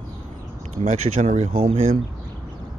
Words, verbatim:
I'm actually trying to rehome him